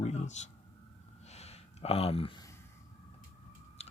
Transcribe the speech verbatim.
wheels. Um,